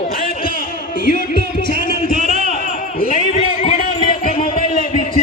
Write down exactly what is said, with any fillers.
YouTube channel ద్వారా live లో కూడా మీ యొక్క మొబైల్ లో